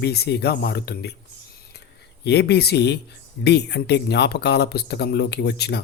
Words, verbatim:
బీసీగా మారుతుంది. ABC D అంటే జ్ఞాపకాల పుస్తకంలోకి వచ్చిన